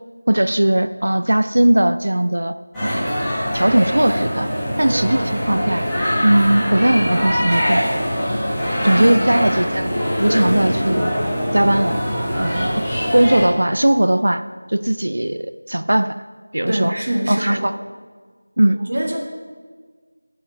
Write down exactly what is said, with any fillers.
或者是啊、呃加薪的这样的呃调整措施的，但实际情况下，嗯，有的很多公司呢，在很多加了这个无偿的这个加班工作的话，生活的话，就自己想办法，比如说，对，是的，哦，是的。还好，嗯，我觉得就